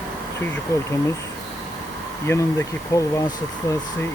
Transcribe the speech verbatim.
Sürücü koltuğumuz, yanındaki kol vasıtası